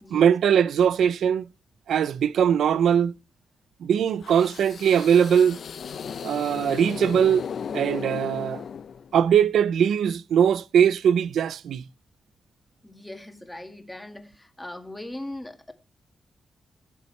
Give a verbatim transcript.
Mental exhaustion has become normal. Being constantly available, uh, reachable, and uh, updated leaves no space to be just be. Yes, right. And uh, when